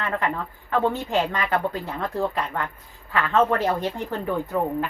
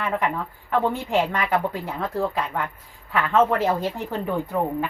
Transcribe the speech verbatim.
เนาะค่ะเนาะเอาบ่มีแผนมากับบ่เป็นหยังเนาะถือโอกาสว่าถ้าเฮาบ่ได้เอาเฮ็ดให้เพิ่นโดยตรงนะ